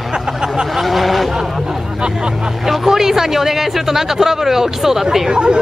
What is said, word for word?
でもコーリーさんにお願いするとなんかトラブルが起きそうだっていう。